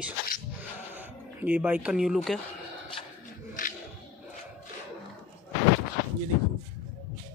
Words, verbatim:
ये बाइक का new look है, ये देखिए।